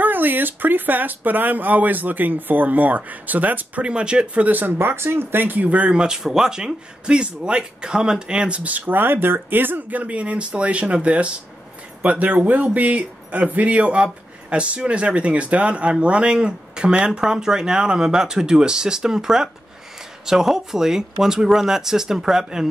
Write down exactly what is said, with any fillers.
currently is pretty fast, but I'm always looking for more. So that's pretty much it for this unboxing. Thank you very much for watching. Please like, comment, and subscribe. There isn't going to be an installation of this, but there will be a video up as soon as everything is done. I'm running command prompt right now, and I'm about to do a system prep. So hopefully, once we run that system prep and